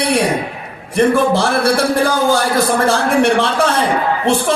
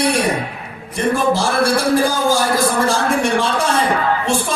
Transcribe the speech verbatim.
नहीं है, जिनको भारत रत्न मिला हुआ है, जो संविधान के निर्माता है, उसको